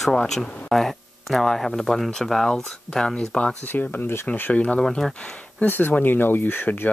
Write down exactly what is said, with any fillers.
for watching. I now I have an abundance of valves down these boxes here, but I'm just going to show you another one here. This is when you know you should judge.